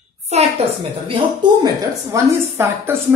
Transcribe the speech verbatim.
factors method. We have two methods. One is factors method.